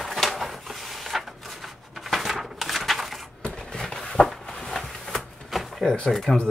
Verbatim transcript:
Okay, looks like it comes with